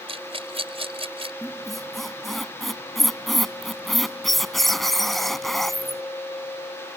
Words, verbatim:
(no speech)